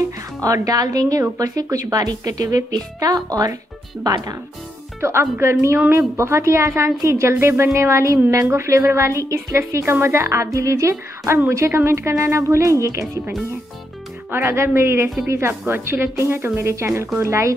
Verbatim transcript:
और डाल देंगे ऊपर से कुछ बारीक कटे हुए पिस्ता और बादाम। तो अब गर्मियों में बहुत ही आसान सी जल्दी बनने वाली मैंगो फ्लेवर वाली इस लस्सी का मज़ा आप भी लीजिए और मुझे कमेंट करना ना भूलें ये कैसी बनी है। और अगर मेरी रेसिपीज़ आपको अच्छी लगती हैं तो मेरे चैनल को लाइक